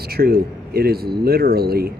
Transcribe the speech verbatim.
It's true. It is literally